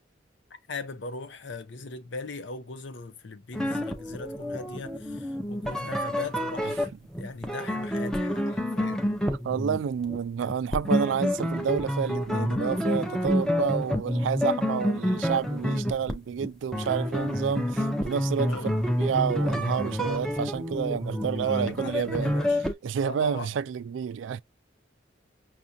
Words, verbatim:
حابب اروح جزيرة بالي او جزر الفلبين. الجزيرة تكون هادية ويكون فيها غابات وبحر، يعني ده حلم حياتي حقيقي، فاهم؟ والله من من من حكم ان انا عايز اسافر دولة فيها الاتنين، اللي هو فيها تطور بقى والحياة زحمة والشعب بيشتغل بجد ومش عارف ايه النظام، وفي نفس الوقت فيها طبيعة وانهار وشلالات. فعشان كده يعني اختار الاول هيكون اليابان. اليابان بشكل كبير يعني.